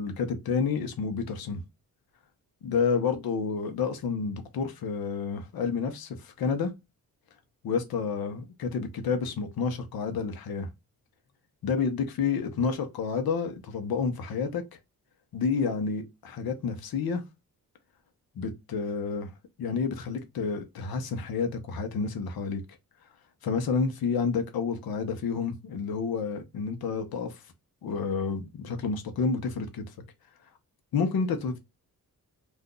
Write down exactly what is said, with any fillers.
الكاتب تاني اسمه بيترسون. ده برضه ده اصلا دكتور في علم نفس في كندا، ويا اسطى كاتب الكتاب اسمه اتناشر قاعدة للحياة. ده بيديك فيه اتناشر قاعدة تطبقهم في حياتك. دي يعني حاجات نفسية بت يعني ايه بتخليك ت- تحسن حياتك وحياة الناس اللي حواليك. فمثلا في عندك أول قاعدة فيهم اللي هو إن أنت تقف و- بشكل مستقيم وتفرد كتفك. ممكن أنت